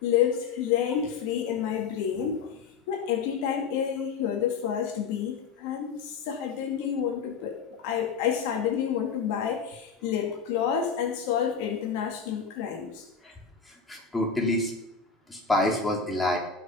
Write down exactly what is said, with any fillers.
lives rent free in my brain. You know, every time I hear the first beat, and suddenly want to bu- I, I suddenly want to buy lip gloss and solve international crimes. Totally, Spice was elite.